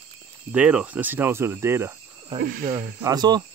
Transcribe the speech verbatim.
Dedos. Necesitamos una deda. Uh, no, ¿Aso?